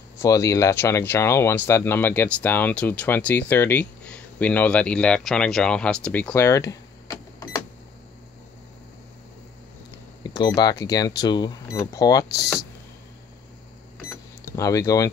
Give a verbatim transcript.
for the electronic journal. Once that number gets down to twenty thirty, we know that electronic journal has to be cleared. We go back again to reports. Now we go into